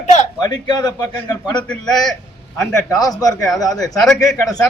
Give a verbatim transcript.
படிக்காத பக்கங்கள் படத்தில் அந்த டாஸ்மார்க், அதாவது சரக்கு கடை